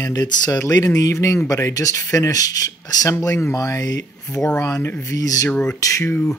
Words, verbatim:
And it's uh, late in the evening, but I just finished assembling my Voron V zero two